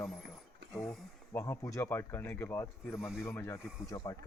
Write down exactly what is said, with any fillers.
माता, तो वहाँ पूजा पाठ करने के बाद फिर मंदिरों में जाके पूजा पाठ